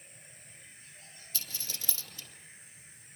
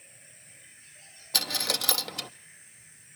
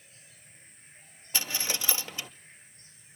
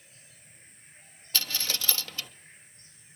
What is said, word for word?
(no speech)